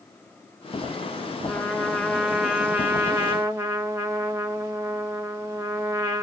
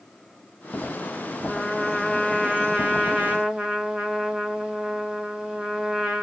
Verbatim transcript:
(no speech)